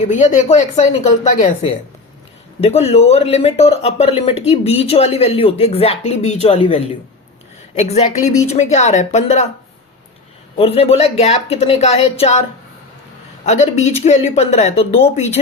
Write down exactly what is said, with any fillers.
भैया देखो एक्स आई निकलता कैसे है, देखो लोअर लिमिट और अपर लिमिट की बीच वाली वैल्यू होती है, एग्जैक्टली बीच वाली वैल्यू। एग्जैक्टली बीच में क्या आ रहा है पंद्रह, और उसने बोला गैप कितने का है चार। अगर बीच की वैल्यू पंद्रह है तो दो पीछे